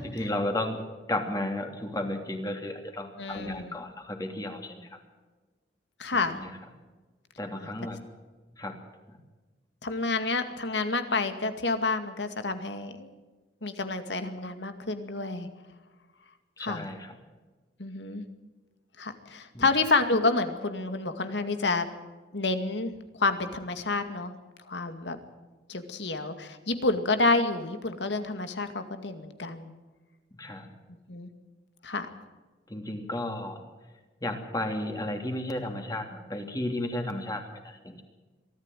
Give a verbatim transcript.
จริง ๆ เราก็ต้องกลับมาสู่ความเป็นจริง ก็คืออาจจะต้องอืทำงานก่อน ม แล้วค่อยไปเที่ยว ใช่ไหมครับ? คอ่ะ ย่างเงี้ยครับ แต่บางครั้งแบบ ครับ ทำงานเนี้ย ทำงานมากไปก็เที่ยวบ้าง มันก็จะทำให้มีกำลังใจทำงานมากขึ้นด้วย ใคช่่ะ ครับ อือฮึ ค่ะ อเืท่าที่ฟังม ดูก็เหมือนคุณ คุณหมวกค่อนข้างที่จะเน้นความเป็นธรรมชาติเนาะ ความแบบเขียว ๆ ญี่ปุ่นก็ได้อยู่ ญี่ปุ่นก็เรื่องธรรมชาติเขาก็เด่นเหมือนกัน ครับ อือฮึ ค่ะ จริง ๆ ก็อยากไปอะไรที่ไม่ใช่ธรรมชาติครับ ไปที่ที่ไม่ใช่ธรรมชาติเหมือนกันนะ อย่าง